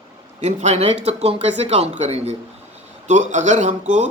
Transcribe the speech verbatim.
Infinite तक को हम कैसे काउंट करेंगे? तो अगर हमको